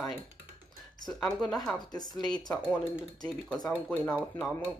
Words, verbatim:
time. So I'm gonna have this later on in the day because I'm going out now. I'm